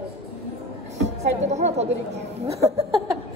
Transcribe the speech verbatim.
갈 때도 하나 더 드릴게요.